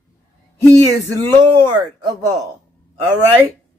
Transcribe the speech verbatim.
He is Lord of all. All right?